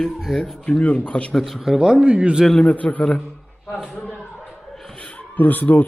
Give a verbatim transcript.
Ev bilmiyorum kaç metrekare var mı? yüz elli metrekare. Burası da